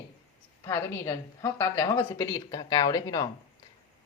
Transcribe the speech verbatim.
ผ้าตัวนี้นั่นเฮาตัดแล้วเฮาก็สิไปรีดกาวได้พี่น้อง